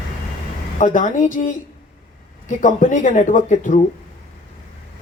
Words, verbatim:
अदानी जी की कंपनी के नेटवर्क के थ्रू